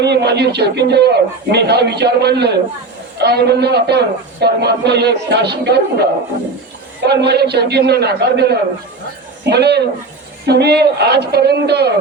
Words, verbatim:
माझी चौकींजवळ मी हा विचार मांडलं काय म्हणलं आपण परमात्मा एक शास्त्र पण माझ्या चौकींना नाकार दिला म्हणे तुम्ही आजपर्यंत